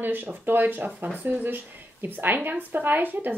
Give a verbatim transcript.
Auf Deutsch, auf Französisch gibt es Eingangsbereiche. Das